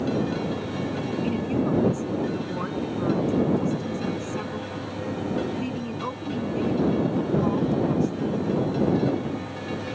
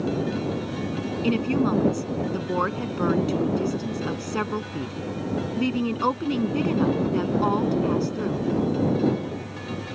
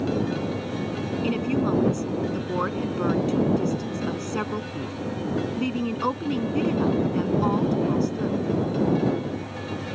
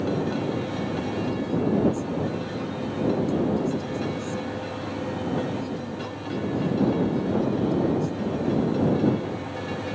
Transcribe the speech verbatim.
In a few moments, the board had burned to a distance of several feet, leaving an opening big enough for them all to pass through.